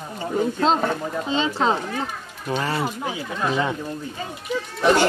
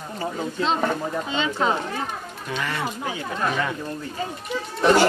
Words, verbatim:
Không, không ra khỏi nó. À, ra.